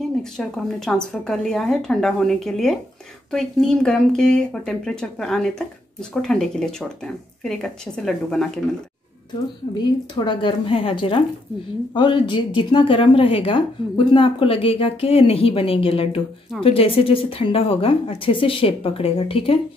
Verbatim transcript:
Mixture को हमने transfer कर लिया है ठंडा होने के लिए। तो एक नीम गर्म के और टेम्परेचर पर आने तक इसको ठंडे के लिए छोड़ते हैं, फिर एक अच्छे से लड्डू बना के मिलते हैं। तो अभी थोड़ा गर्म है हाजिरा, और जि, जितना गर्म रहेगा उतना आपको लगेगा कि नहीं बनेंगे लड्डू। तो जैसे जैसे ठंडा होगा अच्छे से शेप पकड़ेगा, ठीक है।